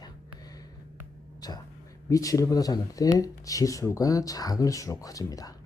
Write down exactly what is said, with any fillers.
자, 미치 일보다 작을 때 지수가 작을수록 커집니다.